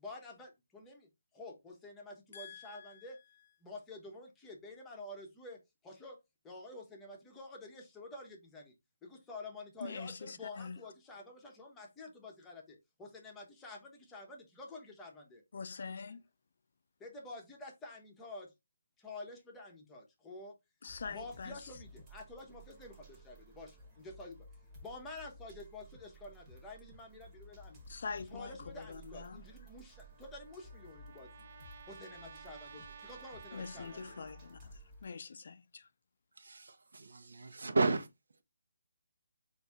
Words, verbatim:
باید اول تو نمی خب حسین نعمتی تو بازی شهرونده، مافیا دوم کیه؟ بین من و آرزوه. پاشو به آقای حسین نعمتی بگو آقا داری اشتباه تارگت میزنی، بگو سالمانی تایید با هم تو بازی شهروند باشن، شما مسیر تو بازی غلطه. حسین نعمتی شهرونده که شهرونده، چیکار کنی که شهرونده؟ حسین بده بازی دست امین تاج، چالش بده امین تاج. خب مافیاشو میگه، اتابک مافیاس نمیخواد بهش بده، باشه اینجا ساید با با منم سایدش باز شد، اشکال نداره، رای میدیم من میرم بیرون. بده امین چالش بده امین تاج. اینجوری موش تو داری موش میدونی تو بازی. حسین نعمتی شهرونده است، چیکار کنم حسین نعمتی شهرونده؟ مثل فایده نداره. مرسی سعید جان. من نمیفهمم